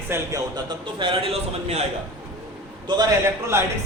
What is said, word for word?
Cell क्या होता है, तब तो फैराडे लॉ समझ में आएगा। तो अगर इलेक्ट्रोलाइटिक